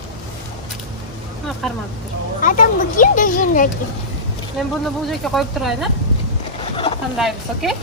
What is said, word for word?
Ha, qarmab tur. Adam bu kim dejindak? Men buni bu joyga qo'yib turaymi? Qanday bo'lsa, okey?